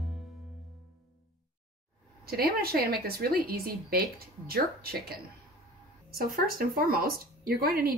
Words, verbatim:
Today I'm going to show you how to make this really easy baked jerk chicken. So first and foremost, you're going to need